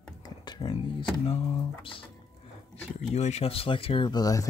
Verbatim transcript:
Turn these knobs. It's your U H F selector, but I think